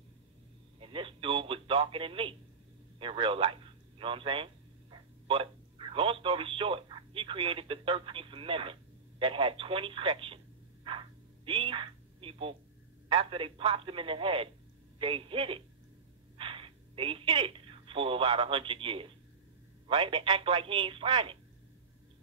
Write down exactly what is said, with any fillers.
And this dude was darker than me in real life. You know what I'm saying? But long story short, he created the thirteenth Amendment that had twenty sections. These people, after they popped him in the head, they hid it. They hid it for about a hundred years. Right? They act like he ain't signing.